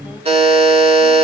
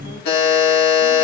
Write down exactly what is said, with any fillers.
(no speech)